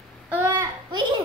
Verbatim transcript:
Uh, we can